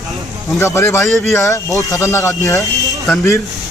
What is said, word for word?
उनका बड़े भाई भी है, बहुत खतरनाक आदमी है तनवीर।